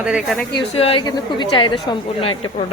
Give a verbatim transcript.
আমাদের এখানে কিউসিআই কিন্তু খুবই চাহিদা সম্পূর্ণ একটা প্রোডাক্ট।